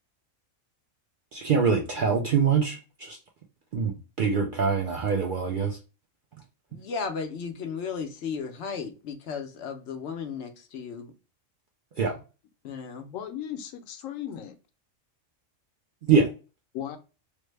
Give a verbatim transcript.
You can't really tell too much. Just bigger guy and I hide it well, I guess. Yeah, but you can really see your height because of the woman next to you. Yeah. You know. Well, you six three, Nick. Yeah. What?